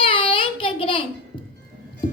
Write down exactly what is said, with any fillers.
Grande.